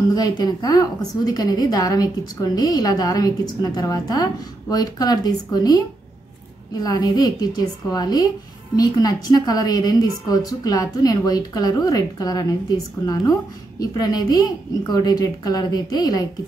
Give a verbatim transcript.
ముందుగా అయితే కనుక ఒక సూదికి అనేది దారం ఎక్కించుకోండి. ఇలా దారం ఎక్కించుకున్న తర్వాత వైట్ కలర్ తీసుకొని ఇలా అనేది ఎక్కించేసుకోవాలి. మీకు నచ్చిన కలర్ ఏదైనా తీసుకోవచ్చు క్లాత్. నేను వైట్ కలరు రెడ్ కలర్ అనేది తీసుకున్నాను. ఇప్పుడు అనేది ఇంకోటి రెడ్ కలర్ది అయితే ఇలా ఎక్కి